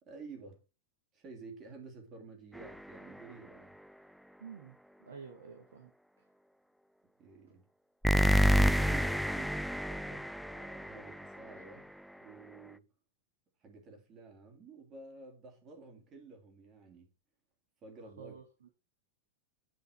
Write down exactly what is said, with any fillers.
ايوه، شيء زي كذا، هندسة برمجيات يعني دقيقة. مم. ايوه ايوه فاهم. إيه. هذه المصاير وحقت الأفلام، وبحضرهم كلهم يعني في أقرب وقت. خلاص